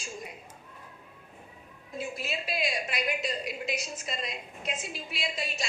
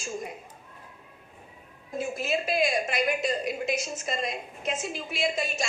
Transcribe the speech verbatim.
Issue है। Nuclear पे private invitations कर रहे हैं, कैसे न्यूक्लियर का ये